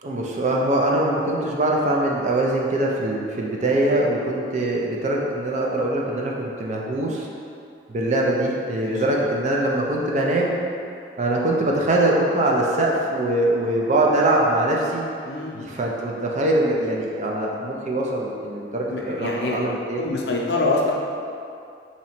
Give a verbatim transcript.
بُص، هو هو أنا ما كنتش باعرف أعمل أوازن كده في ال في البداية، وكنت لدرجة إن أنا أقدر أقول لك إن أنا كنت مهووس باللعبة دي، آآ لدرجة إن أنا لمّا كنت بانام، أنا كنت باتخيل أنط على السقف و وباقعد ألعب مع نفسي، إمم. فأنت متخيل يعني أنا مخي وصل لدرجة م إن أنا يعني أنط على إيه الأرض إيه؟ فوق مسيطرة قصدك؟